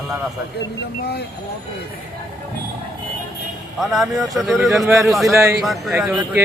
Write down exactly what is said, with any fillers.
আমি হচ্ছে